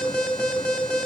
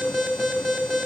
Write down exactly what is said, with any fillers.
(no speech)